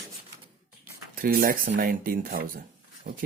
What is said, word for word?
three lakhs nineteen thousand.